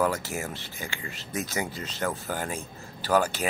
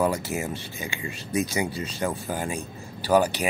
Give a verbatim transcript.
Toilet cam stickers. These things are so funny. Toilet cam.